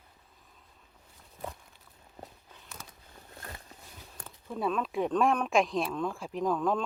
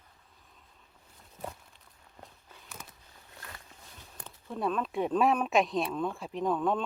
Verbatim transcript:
คุณน่ะมันเกิดมามันก็แห้งเนาะค่ะพี่น้องเนาะ